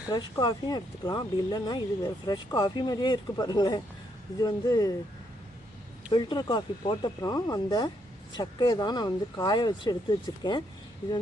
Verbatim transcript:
Fresh காஃபியும் எடுத்துக்கலாம். அப்படி இல்லைன்னா இது ஃப்ரெஷ் காஃபி மாதிரியே இருக்குது பாருங்களேன். இது வந்து ஃபில்டர் காஃபி போட்டப்புறம் அந்த சக்கையை தான் நான் வந்து காய வச்சு எடுத்து வச்சுருக்கேன். இது